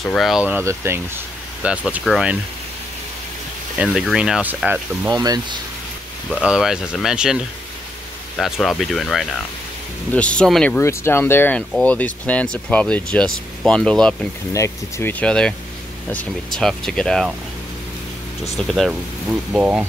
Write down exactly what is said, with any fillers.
sorrel and other things. That's what's growing in the greenhouse at the moment. But otherwise, as I mentioned, that's what I'll be doing right now. There's so many roots down there, and all of these plants are probably just bundled up and connected to each other. That's gonna be tough to get out. Just look at that root ball.